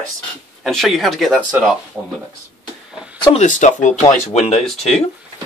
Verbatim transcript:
and show you how to get that set up on Linux. Some of this stuff will apply to Windows too.